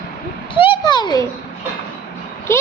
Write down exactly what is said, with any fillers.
কে খাবে?